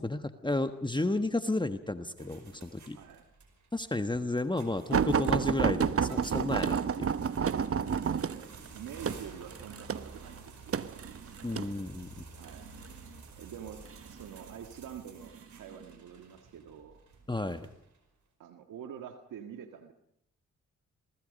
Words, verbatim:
なんか、あの、じゅうにがつぐらいに行ったんですけど、僕その時。確かに全然、まあまあ、東京と同じぐらいで、そ、そんなんやなっていう。うん。でも、そのアイスランドの会話に戻りますけど、はい。あの、オーロラって見れたんです。